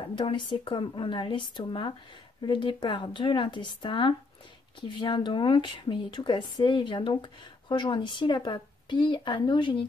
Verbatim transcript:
Dans les sécoms, on a l'estomac, le départ de l'intestin qui vient donc, mais il est tout cassé, il vient donc rejoindre ici la papille anogénitale.